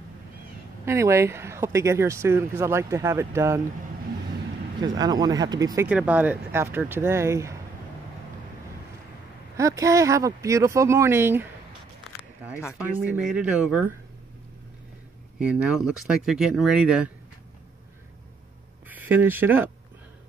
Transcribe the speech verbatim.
Anyway, hope they get here soon because I'd like to have it done. Because I don't want to have to be thinking about it after today. Okay, have a beautiful morning. Guys Talk finally made it over. And now it looks like they're getting ready to finish it up.